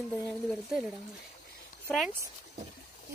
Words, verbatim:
ഞാനിത് എടുത്ത് ഇടാം ഫ്രണ്ട്സ്.